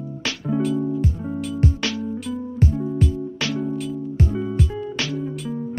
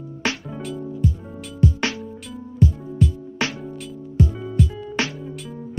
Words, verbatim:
(no speech)